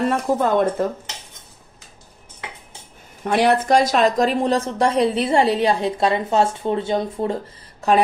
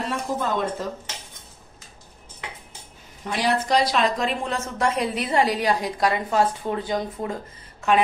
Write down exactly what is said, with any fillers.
त्यांना खूप आवडतं आणि आजकाल शाळकरी मुलं सुद्धा हेल्दी झालेली आहेत कारण फास्ट फूड जंक फूड